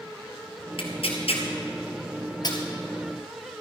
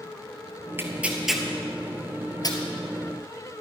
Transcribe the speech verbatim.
(no speech)